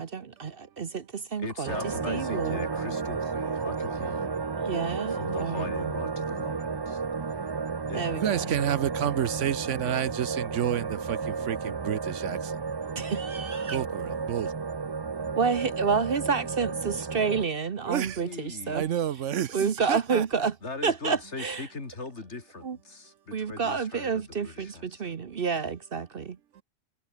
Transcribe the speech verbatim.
I don't. I, is it the same it's quality, Steve? It's our basic air crystal clear, like a hill. Yeah. From the high right to the low. There we you guys go. Can have a conversation, and I just enjoy in the fucking freaking British accent. Go for it, both. Well, well, his accent's Australian. I'm British, so I know, but we've got we've got. That is good. So she can tell the difference. We've got a bit of difference between them. Yeah, exactly.